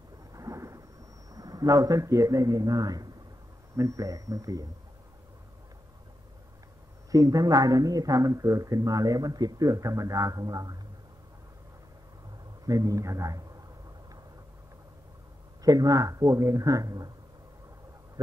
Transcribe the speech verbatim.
เราสังเกตได้ง่ายๆมันแปลกมันเปลี่ยนสิ่งทั้งหลายเหล่านี้ถ้ามันเกิดขึ้นมาแล้วมันผิดเรื่องธรรมดาของเราไม่มีอะไรเช่นว่าพูดง่ายๆว่า